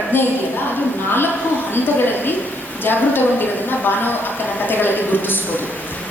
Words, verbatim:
ಪ್ರಜ್ಞೆ ಇದೆಯಲ್ಲ ಅದು ನಾಲ್ಕು ಹಂತಗಳಲ್ಲಿ ಜಾಗೃತಗೊಂಡಿರೋದನ್ನ ಬಾನು ಅಕ್ಕನ ಕಥೆಗಳಲ್ಲಿ ಗುರುತಿಸ್ಬೋದು.